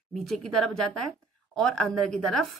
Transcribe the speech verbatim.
नीचे की तरफ जाता है और अंदर की तरफ